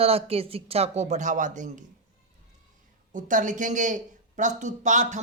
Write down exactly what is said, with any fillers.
तरह के शिक्षा को बढ़ावा देंगे। उत्तर लिखेंगे प्रस्तुत पाठ